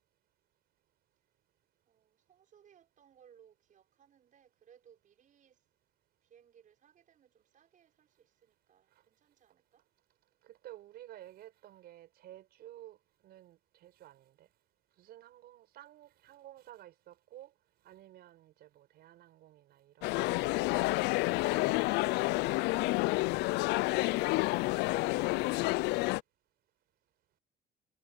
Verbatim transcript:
어, 성수기였던 걸로 기억하는데 그래도 미리 비행기를 사게 되면 좀 싸게 살 수 있으니까 괜찮지 않을까? 그때 우리가 얘기했던 게 제주는 제주 아닌데 무슨 항공 싼 항공사가 있었고 아니면 이제 뭐 대한항공이나 이런